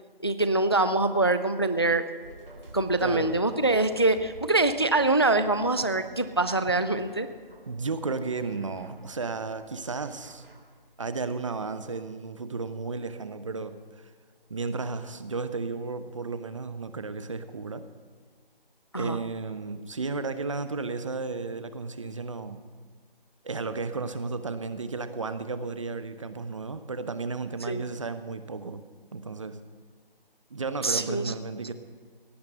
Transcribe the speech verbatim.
y que nunca vamos a poder comprender completamente. ¿Vos crees que, ¿Vos crees que alguna vez vamos a saber qué pasa realmente? Yo creo que no. O sea, quizás haya algún avance en un futuro muy lejano, pero mientras yo esté vivo, por lo menos no creo que se descubra. Eh, sí, es verdad que la naturaleza de, de la conciencia no es algo que desconocemos totalmente y que la cuántica podría abrir campos nuevos, pero también es un tema sí. del que se sabe muy poco. Entonces, yo no creo sí. personalmente que